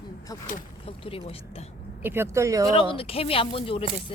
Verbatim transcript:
응, 벽돌. 벽돌이 멋있다. 이 벽돌요. 여러분들 개미 안 본 지 오래됐어요?